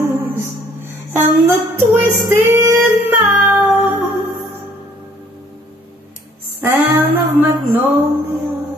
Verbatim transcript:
and the twisted mouth, scent of magnolia